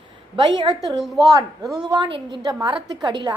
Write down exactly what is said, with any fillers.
பைஅத் ரில்வான் ரில்வான் என்கின்ற மரத்துக்கு அடியில்